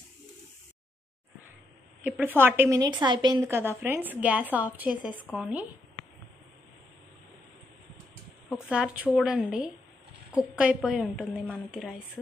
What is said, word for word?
ఇప్పుడు forty minutes అయిపోయింది కదా ఫ్రెండ్స్, గ్యాస్ ఆఫ్ చేసేసుకొని ఒకసారి చూడండి, కుక్ అయిపోయి ఉంటుంది మనకి రైస్.